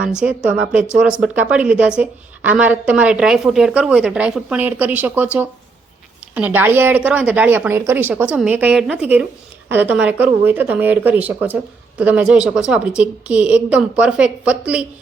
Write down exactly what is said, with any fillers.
છે તો આપણે ચોરસ બટકા પાડી લીધા છે. આમાં તમારે ડ્રાયફ્રૂટ એડ કરવું હોય તો ડ્રાયફ્રૂટ પણ એડ કરી શકો છો અને ડાળિયા એડ કરવા હોય તો ડાળિયા પણ એડ કરી શકો છો. મેં કંઈ એડ નથી કર્યું. આ તો તમારે કરવું હોય તો તમે એડ કરી શકો છો. તો તમે જોઈ શકો છો આપણી ચીક્કી એકદમ પરફેક્ટ પતલી